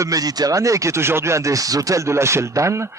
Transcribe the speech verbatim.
Méditerranée, qui est aujourd'hui un des hôtels de la Shell d'Anne.